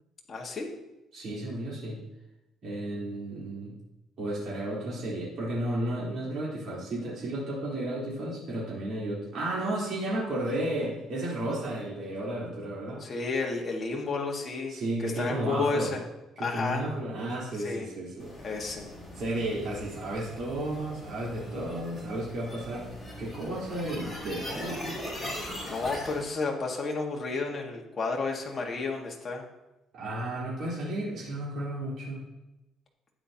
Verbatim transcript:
¿Ah, sí? Sí, según yo sí. En- O descargar otra serie. Porque no, no, no es Gravity Falls. Sí, te- sí lo topas de Gravity Falls, pero también hay otro. Ah, no, sí, ya me acordé. Es el rosa, el de Hora de Aventura, ¿verdad? Sí, el, el limbo, algo así, Sí, que que está tiene en el como cubo ese. afro. Que tiene un Ajá, afro. Ah, sí, sí, sí, sí, sí. ese. Serie, así sabes todo, sabes de todo, sabes qué va a pasar, qué cosa y de todo. No, pero eso se la pasa bien aburrido en el cuadro ese amarillo donde está. Ah, no puede salir, es que no me acuerdo mucho.